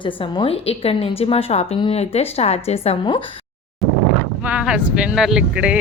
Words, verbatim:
వచ్చేసాము. ఇక్కడ నుంచి మా షాపింగ్ అయితే స్టార్ట్ చేసాము. మా హస్బెండ్ వాళ్ళు ఇక్కడే